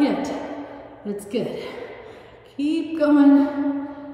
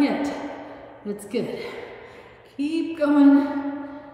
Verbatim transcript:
Good. That's good. Keep going.